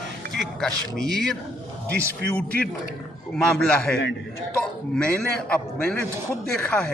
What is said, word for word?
कि कश्मीर डिस्प्यूटेड मामला है, तो मैंने अब मैंने खुद देखा है